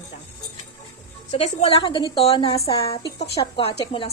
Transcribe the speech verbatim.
So guys, kung wala kang ganito, nasa TikTok shop ko, check mo lang